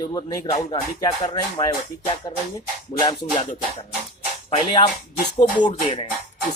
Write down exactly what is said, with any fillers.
जरूरत नहीं। राहुल गांधी क्या कर रहे हैं, मायावती क्या कर रही है, मुलायम सिंह यादव क्या कर रहे हैं। पहले आप जिसको वोट दे रहे हैं